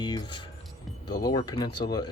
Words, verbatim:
The Lower Peninsula